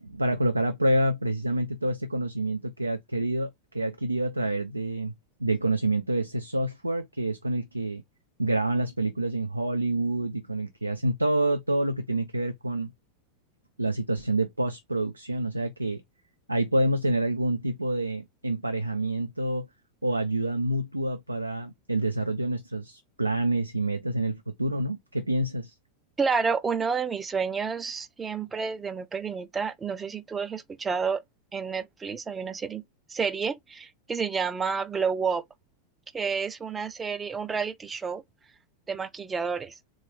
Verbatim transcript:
para colocar a prueba precisamente todo este conocimiento que he adquirido, que he adquirido a través de, del conocimiento de este software que es con el que graban las películas en Hollywood y con el que hacen todo, todo lo que tiene que ver con la situación de postproducción. O sea que ahí podemos tener algún tipo de emparejamiento o ayuda mutua para el desarrollo de nuestros planes y metas en el futuro, ¿no? ¿Qué piensas? Claro, uno de mis sueños siempre desde muy pequeñita, no sé si tú has escuchado, en Netflix hay una serie, serie que se llama Glow Up, que es una serie, un reality show de maquilladores.